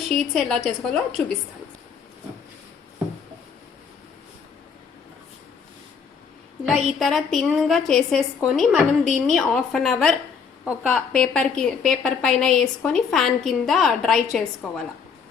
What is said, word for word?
Sheets ఎలా చేసుకోవాలో చూపిస్తాను. ఇలా ఈ తర థిన్గా చేసేసుకొని మనం దీన్ని హాఫ్ అన్ అవర్ ఒక పేపర్ కి పేపర్ పైన వేసుకొని ఫ్యాన్ కింద డ్రై చేసుకోవాలి.